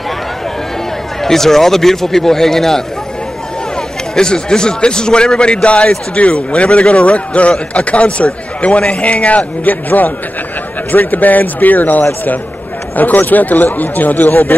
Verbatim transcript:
These are all the beautiful people hanging out. This is this is this is what everybody dies to do whenever they go to a concert. They want to hang out and get drunk, drink the band's beer and all that stuff. And of course, we have to let you know do the whole beer.